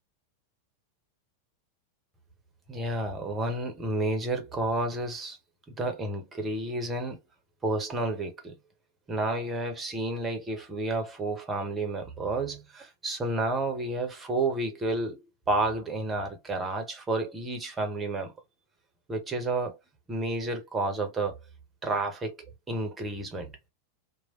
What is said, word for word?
Yeah, one major cause is the increase in personal vehicle. Now you have seen, like, if we are four family members, so now we have four vehicle parked in our garage for each family member, which is a major cause of the traffic increasement.